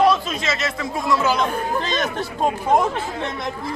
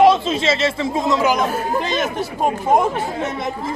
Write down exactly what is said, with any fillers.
Odsuń się, jak jestem główną rolą. Ty jesteś pobocznym.